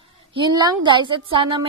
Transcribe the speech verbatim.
Yun lang guys, at sana may